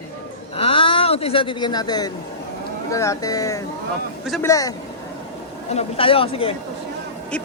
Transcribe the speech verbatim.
Ah, unti isa titignan natin. Tignan natin. Oh, gusto bili? Ano, bili tayo. Sige.